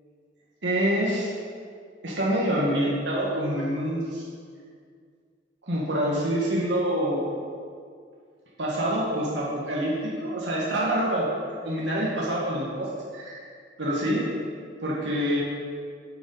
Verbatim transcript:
Es, está medio ambientado como en un, como por así decirlo, pasado postapocalíptico. O sea, está raro co- combinar el pasado con el post, pero sí, porque